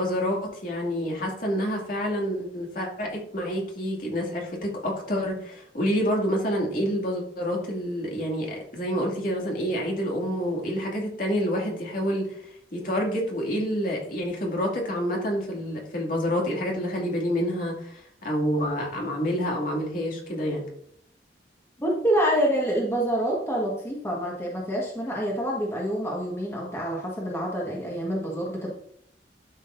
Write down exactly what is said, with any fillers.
نظرات يعني حاسة انها فعلا فرقت معاكي، الناس عرفتك اكتر؟ قوليلي برضو مثلا ايه البازارات ال- يعني زي ما قلتي كده، مثلا ايه عيد الام وايه الحاجات التانية اللي الواحد يحاول يتارجت، وايه ال- يعني خبراتك عامة في ال- في البازارات، ايه الحاجات اللي خلي بالي منها او ام اعملها او ما اعملهاش كده يعني. بصي، لا يعني ال- البازارات لطيفة، ما ت- ما فيهاش منها. هي طبعا بيبقى يوم أو يومين أو تق- على حسب العدد، أي أيام البازار بتبقى